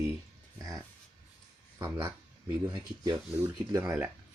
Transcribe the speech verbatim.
นะฮะความรักมีเรื่องให้คิดเยอะไม่รู้คิดเรื่องอะไรแหละ